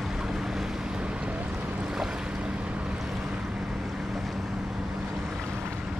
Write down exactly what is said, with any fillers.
(no speech)